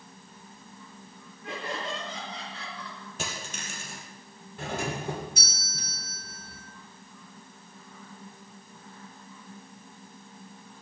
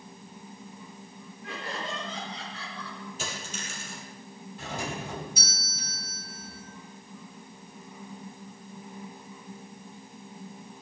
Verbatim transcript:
(no speech)